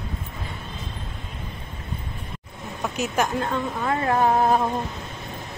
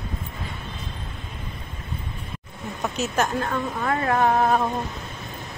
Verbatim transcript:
Pakita na ang araw.